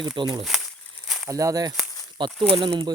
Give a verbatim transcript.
കിട്ടുമെന്നുള്ളത്. അല്ലാതെ പത്ത് കൊല്ലം മുമ്പ്